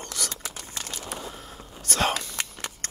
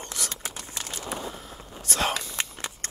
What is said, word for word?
So